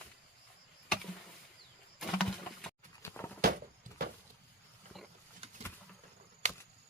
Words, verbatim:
(no speech)